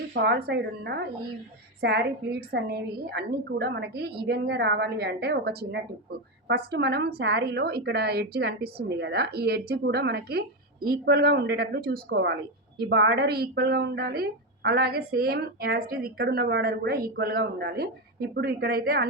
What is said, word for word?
Fall side ఉన్న ఈ sari pleats అనేవి అన్నీ కూడా మనకి ఈవెన్గా రావాలి అంటే ఒక చిన్న టిప్. ఫస్ట్ మనం శారీలో ఇక్కడ ఎడ్జ్ కనిపిస్తుంది కదా, ఈ ఎడ్జ్ కూడా మనకి ఈక్వల్గా ఉండేటట్లు చూసుకోవాలి. ఈ బార్డర్ ఈక్వల్గా ఉండాలి, అలాగే సేమ్ యాజ్ ఇట్ ఈజ్ ఇక్కడ ఉన్న బార్డర్ కూడా ఈక్వల్గా ఉండాలి. ఇప్పుడు ఇక్కడైతే